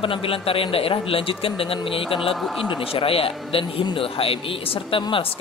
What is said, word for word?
Penampilan tarian daerah dilanjutkan dengan menyanyikan lagu Indonesia Raya dan himne H M I serta Mars